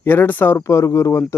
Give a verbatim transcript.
ಎರಡು ಸಾವಿರ ರೂಪಾಯಿವರೆಗೂ ಇರುವಂಥ